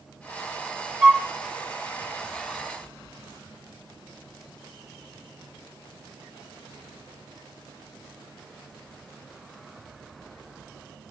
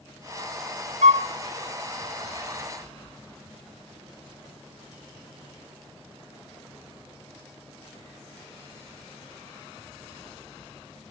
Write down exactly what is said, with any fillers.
(no speech)